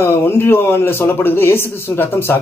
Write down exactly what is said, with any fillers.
ஒன்று யோவான்ல சொல்லப்படுகிறது, இயேசு கிறிஸ்துவின் ரத்தம்